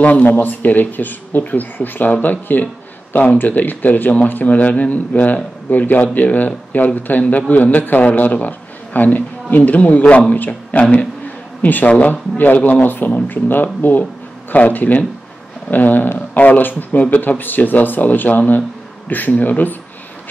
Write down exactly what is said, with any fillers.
kullanılmaması gerekir bu tür suçlarda ki daha önce de ilk derece mahkemelerinin ve bölge adliye ve Yargıtay'ın bu yönde kararları var. Yani indirim uygulanmayacak. Yani inşallah yargılama sonucunda bu katilin e, ağırlaşmış müebbet hapis cezası alacağını düşünüyoruz.